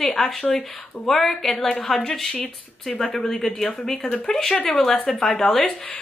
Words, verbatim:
they actually work, and like one hundred sheets seemed like a really good deal for me because I'm pretty sure they were less than five dollars.